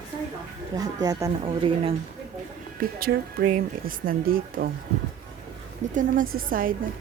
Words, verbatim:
Lahat yata ng uri ng picture frame is nandito. Dito naman sa side,